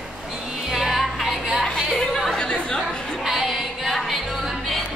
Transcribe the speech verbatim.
يا حاجة حلوة حاجة حلوة